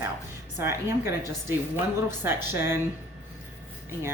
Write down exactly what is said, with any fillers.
out. So I am going to just do one little section